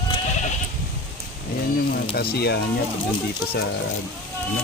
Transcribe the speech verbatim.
Ayan yung mga kasiyahan niya pag nandito sa